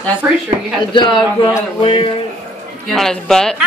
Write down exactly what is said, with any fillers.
That's pretty sure you have the to dog put it on the other way. On his butt.